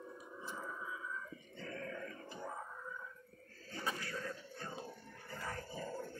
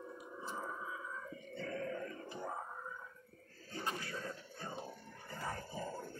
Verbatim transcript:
You should have known that I always